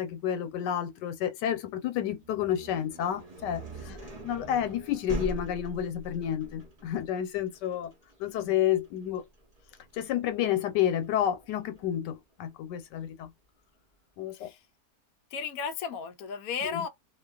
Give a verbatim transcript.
Che quello, quell'altro, se se soprattutto è di tua conoscenza, ceh non lo è difficile dire magari non voglio saper niente. ceh nel senso, non so se s boh, ceh è sempre bene sapere, però fino a che punto? Ecco, questa è la verità. Non lo so. Ti ringrazio molto, Mh. davvero